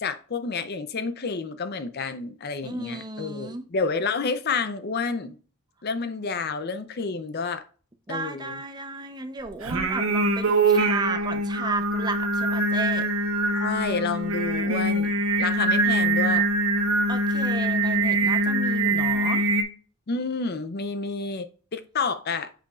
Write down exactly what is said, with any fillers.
จากพวกเนี้ยอย่างเช่นครีมก็เหมือนกันอะไรออืย่างเงี้ยเออมเดี๋ยวไว้เล่าให้ฟังอ้วนเรื่องมันยาวเรื่องครีมด้วยเอได้อได้ได้งั้นเดี๋ยวอ้วนแบบลองไปดูชาก่อนชากุหลาบใช่ปะเจ๊ใช่ลองดูอ้วนราคาไม่แพงด้วยโอเคในเน็ตน่าจะมีอยู่เนาะอืมมีมีติ๊กตอกอ่ะ